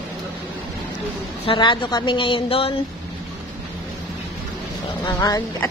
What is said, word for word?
Sarado kami ngayon doon. So, mga, at